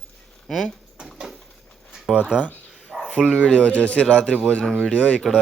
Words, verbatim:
తర్వాత full video వచ్చేసి రాత్రి భోజనం వీడియో ఇక్కడ